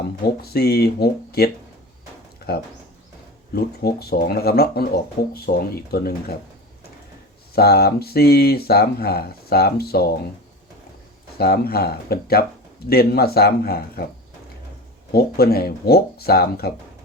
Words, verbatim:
หกสี่หกเจ็ดครับลุดหกสองนะครับเนาะมันออกหกสองอีกตัวหนึ่งครับสามสี่สามห้าสามสองสามห้าเป็นจับเด่นมาสามห้าครับหกเพิ่นให้หกสามครับ